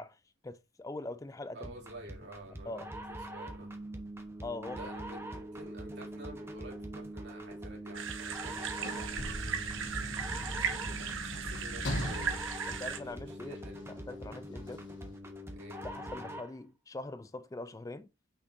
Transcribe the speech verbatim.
كانت في اول او تاني حلقه اه هو صغير، اه اللي هو اه الجزء الصغير ده. اه هو لا انا تن انا تعرف ان انا من قريب فكرت ان انا عايز ارجع انت عارف انا عملت ايه؟ لا، انت عارف انا عملت ايه بجد؟ ايه. ده حصل المرحله دي شهر بالظبط كده او شهرين.